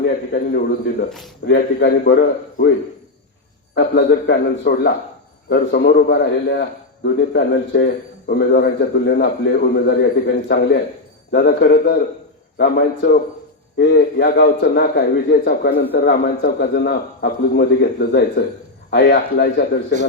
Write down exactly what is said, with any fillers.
या ठिकाणी निवडून दिलं या ठिकाणी बरं होईल. आपला जर पॅनल सोडला तर समोर उभा राहिलेल्या दोन्ही पॅनलचे उमेदवारांच्या तुलनेनं आपले उमेदवार या ठिकाणी चांगले आहेत. दादा खरं तर रामायण चौक हे या गावचं नाक आहे. विजय चौकानंतर रामायण चौकाचं नाव अकलूजमध्ये घेतलं जायचं आई अकलाईच्या दर्शनात